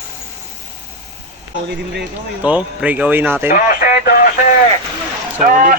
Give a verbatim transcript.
Ito, breakaway natin. Solid.